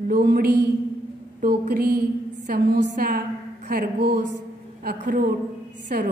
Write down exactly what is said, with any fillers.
लोमड़ी, टोकरी, समोसा, खरगोश, अखरोट, सरो।